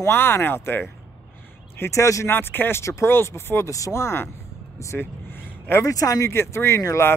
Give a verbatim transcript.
swine out there. He tells you not to cast your pearls before the swine. You see, every time you get three in your life,